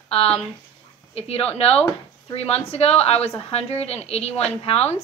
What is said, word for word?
Um, if you don't know, three months ago I was one hundred eighty-one pounds.